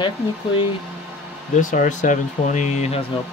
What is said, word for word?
technically, this R seven twenty has no